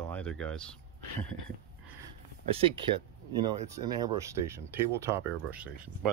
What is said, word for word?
either, guys. I say kit, you know, it's an airbrush station, tabletop airbrush station. But